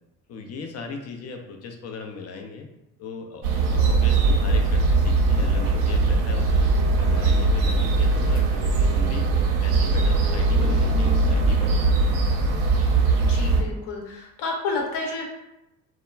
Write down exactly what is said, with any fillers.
तो ये सारी चीज़ें अप्रोचेस को अगर हम मिलाएँगे तो अ, ऑब्वियसली हर एक व्यक्ति सीखने में लर्निंग जेम रहता है उसका और हमारी ये जो लर्निंग जेम है वर्क फ्रॉम होम भी ऐसे बेटर सोसाइटी बनती है, न्यू सोसाइटी बने। जी, बिल्कुल। तो आपको लगता है जो